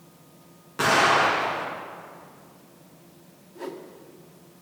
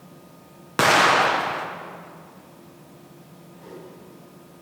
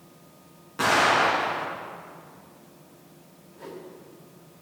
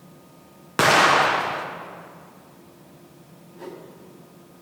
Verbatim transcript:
(no speech)